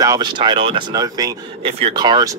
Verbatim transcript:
salvage title. That's another thing. If your car's